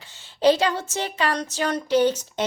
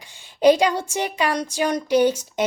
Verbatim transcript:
এইটা হচ্ছে কাঞ্চন টেক্সট